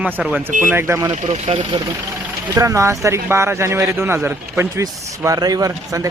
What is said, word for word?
सर्वांचं पुन्हा एकदा मनपूर्वक स्वागत करतो मित्रांनो। आज तारीख बारा जानेवारी दोन हजार पंचवीस वार रविवार संध्याकाळी